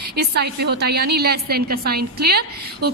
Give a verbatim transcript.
इस साइड पे होता है, यानी लेस देन का साइन। क्लियर?